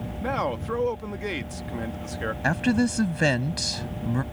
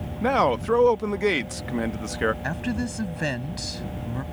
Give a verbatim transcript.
Now, throw open the gates, commanded the Scarecrow. After this event,